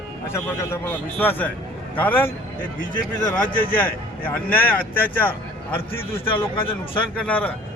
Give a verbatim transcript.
अशा प्रकारचा मला विश्वास आहे. कारण हे बी जे पीचं राज्य जे आहे हे अन्याय, अत्याचार, आर्थिकदृष्ट्या लोकांचं नुकसान करणारं